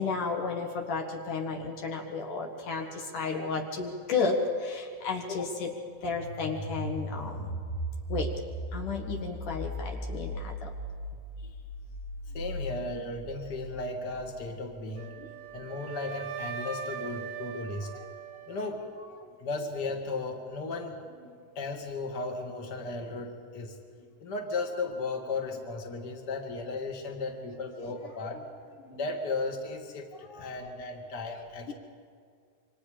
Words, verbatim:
Now, when I forgot to pay my internet bill or can't decide what to cook, I just sit there thinking, um, wait, am I even qualified to be an adult? Same here, adulting feels like a state of being and more like an endless to-do to-do list. You know, what's weird though, no one tells you how emotional adulthood is. It's not just the work or responsibilities, that realization that people grow apart, that priorities shift and, and time actually.